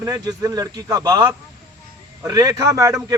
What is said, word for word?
ने जिस दिन लड़की का बाप रेखा मैडम के